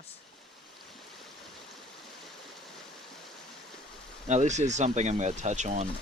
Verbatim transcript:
Now this is something I'm going to touch on